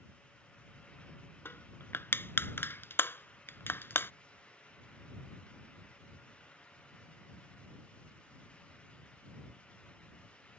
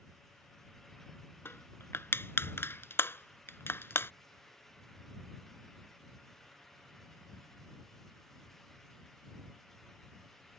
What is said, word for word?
(no speech)